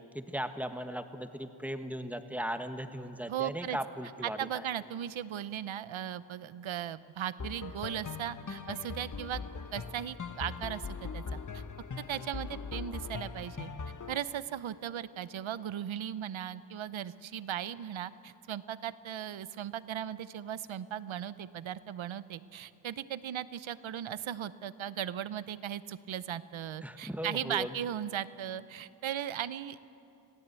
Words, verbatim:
की ते आपल्या मनाला कुठेतरी प्रेम देऊन जाते, आनंद देऊन जाते हो, आणि एक खरंच. आपुलकी आता वाढून बघा ना, टाकते. तुम्ही जे बोलले ना, अ, बघ ग भाकरी गोल असा असू द्या किंवा कसाही आकार असू द्या त्याचा, फक्त त्याच्यामध्ये प्रेम दिसायला पाहिजे. खरंच असं होतं बरं का, जेव्हा गृहिणी म्हणा किंवा घरची बाई म्हणा, स्वयंपाकात अ, स्वयंपाकघरामध्ये जेव्हा स्वयंपाक बनवते, पदार्थ बनवते, कधी-कधी ना तिच्याकडून असं होतं का गडबडमध्ये काही चुकलं जातं, हो, काही हो. बाकी अगदी. होऊन जातं. तर आणि